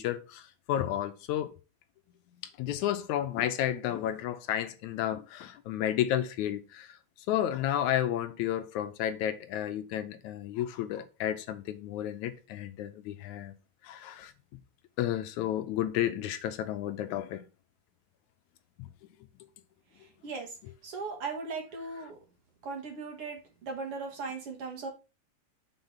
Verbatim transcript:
future for all. So this was from my side the wonder of science in the medical field. So now I want your from side that uh, you can uh, you should add something more in it, and uh, we have uh, so good di- discussion about the topic. Yes, so I would like to contribute it the wonder of science in terms of